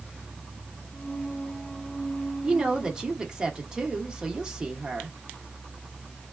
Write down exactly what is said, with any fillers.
You know that you've accepted too, so you'll see her.